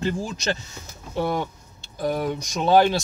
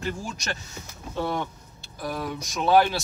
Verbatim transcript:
privuče Šolaju na